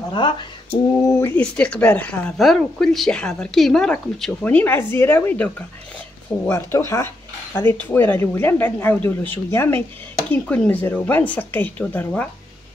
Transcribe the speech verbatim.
والاستقبال حاضر وكل شيء حاضر كيما راكم تشوفوني مع الزراوي. دوكا فورتو ها هذه التفويره الاولى، من بعد نعاودوا له شويه ما كي نكون مزروبه نسقيه تو دروا